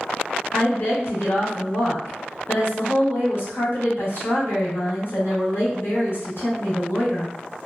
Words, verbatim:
I begged to get off and walk, but as the whole way was carpeted by strawberry vines and there were late berries to tempt me to loiter,